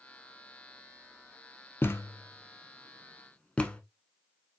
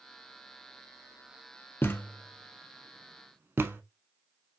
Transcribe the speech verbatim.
(no speech)